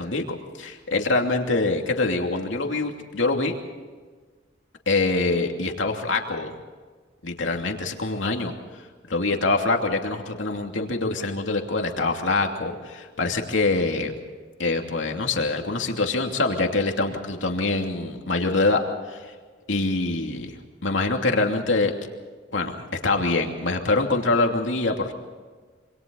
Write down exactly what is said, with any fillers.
Nico. Él realmente, ¿qué te digo? Cuando yo lo vi, ulti- yo lo vi eh, y estaba flaco, literalmente, hace como un año. Lo vi, estaba flaco, ya que nosotros tenemos un tiempito que salimos de la escuela, estaba flaco. Parece que, eh, pues, no sé, alguna situación, ¿sabes? Ya que él está un poquito también mayor de edad. Y me imagino que realmente, bueno, está bien. Me espero encontrarlo algún día,